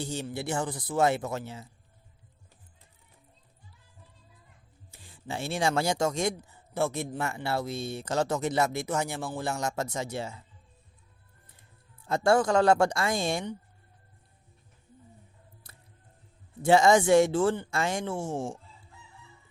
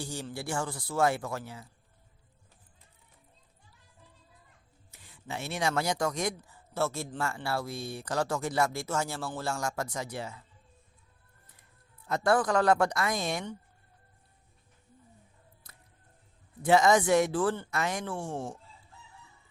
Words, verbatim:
jadi harus sesuai pokoknya. Nah, ini namanya taukid taukid maknawi. Kalau taukid lafzi itu hanya mengulang lafaz saja. Atau kalau lafaz ain, jaa zaidun ainuhu,